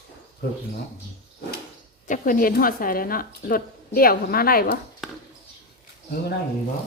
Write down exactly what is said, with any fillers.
เพิ่มเนาะจะเพิ่นเห็นหอดใส่แล้วเนาะรถเดี่ยวเขามาไล่บ่เออไล่อยู่เนาะ